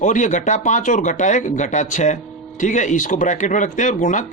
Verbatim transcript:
और ये घटा पाँच और घटा एक घटा छः, ठीक है, इसको ब्रैकेट में रखते हैं और गुणा